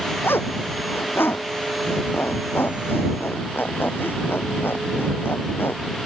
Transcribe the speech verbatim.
(no speech)